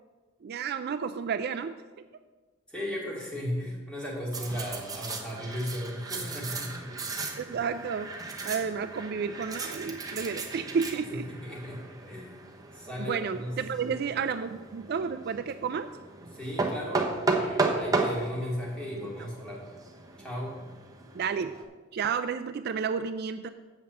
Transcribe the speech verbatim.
Ya uno acostumbraría, ¿no? Sí, yo creo que sí. Uno se acostumbra a, a vivir solo. Exacto. A, a convivir con los Bueno, ¿te parece si hablamos un poquito después de que comas? Sí, claro. Ahí te doy un mensaje y volvemos a hablar. Chao. Dale. Chao, gracias por quitarme el aburrimiento.